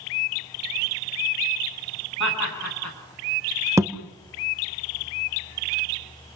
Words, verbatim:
(no speech)